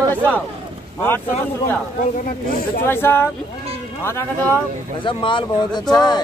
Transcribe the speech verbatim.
आठ सौ कॉल करना। भाई साहब आना का जवाब। भाई साहब माल बहुत अच्छा है।